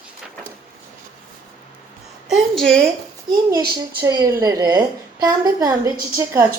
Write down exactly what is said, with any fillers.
Önce yemyeşil çayırları, pembe pembe çiçek açmış